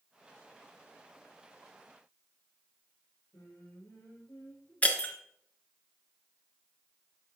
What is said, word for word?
(no speech)